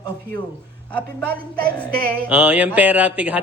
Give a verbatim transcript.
of you. Happy Valentine's Day. Oh, yung pera, tig